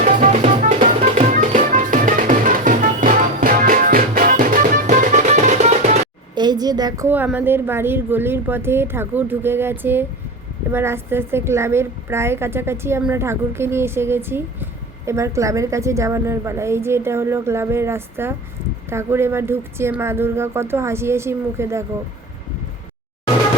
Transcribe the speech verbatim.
এই যে দেখো আমাদের বাড়ির গলির পথে ঠাকুর ঢুকে গেছে। এবার আস্তে আস্তে ক্লাবের প্রায় কাছাকাছি আমরা ঠাকুরকে নিয়ে এসে গেছি। এবার ক্লাবের কাছে যাওয়ানোর পালা। এই যে এটা হলো ক্লাবের রাস্তা। ঠাকুর এবার ঢুকছে। মা দুর্গা কত হাসি হাসি মুখে দেখো।